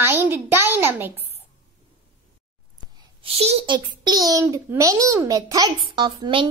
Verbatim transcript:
Mind dynamics. She explained many methods of mental